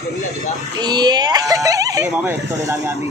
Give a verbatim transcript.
Yeah. Sige, mamaya, tuloy namin aming